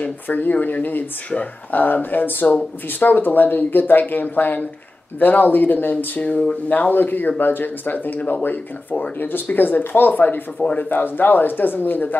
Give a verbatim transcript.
for you and your needs. Sure. Um, and so if you start with the lender, you get that game plan. Then I'll lead them into, now look at your budget and start thinking about what you can afford. You know, just because they've qualified you for four hundred thousand dollars doesn't mean that that's